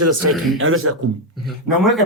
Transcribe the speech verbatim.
sasa hivi naweza kumi. Na mweka